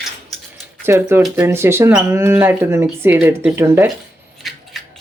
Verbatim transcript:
ചേർത്ത് കൊടുത്തതിന് ശേഷം നന്നായിട്ടൊന്ന് മിക്സ് ചെയ്തെടുത്തിട്ടുണ്ട്.